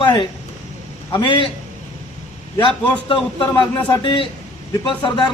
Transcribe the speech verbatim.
आहे. आम्ही या पोस्टचं उत्तर मागण्यासाठी दीपक सरदार